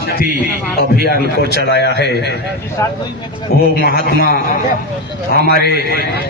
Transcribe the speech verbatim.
अभियान को चलाया है। वो महात्मा हमारे